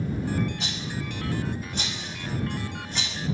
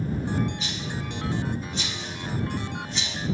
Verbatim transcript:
(no speech)